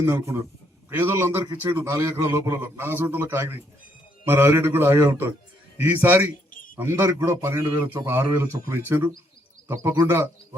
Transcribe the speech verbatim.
అనుకున్నారు పేదోళ్ళందరికి ఇచ్చాడు నాలుగు ఎకరాల లోపల నా సొంటలకు ఆగినాయి మరి ఆరేడు కూడా ఆగే ఉంటుంది. ఈసారి అందరికి కూడా పన్నెండు వేల చొప్పున ఆరు వేల చొప్పున ఇచ్చారు. తప్పకుండా